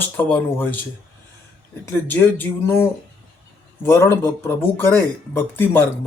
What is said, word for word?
થવાનું હોય છે. એટલે જે જીવનું વરણ પ્રભુ કરે ભક્તિ માર્ગમાં